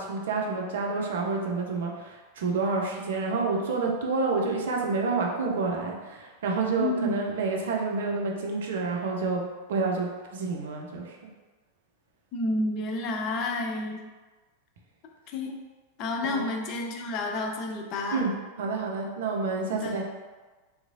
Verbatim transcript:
加什么加多少或者怎么怎么煮多少时间，然后我做的多了我就一下子没办法顾过来，然后就可能每个菜就没有那么精致，然后就味道就不行了，就是。嗯，原来，OK，好，那我们今天就聊到这里吧。嗯，好的好的，那我们下次见。